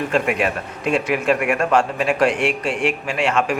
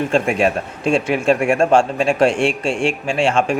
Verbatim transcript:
करते गया था, ठीक है, ट्रेल करते गया था। बाद में मैंने एक एक मैंने यहाँ पे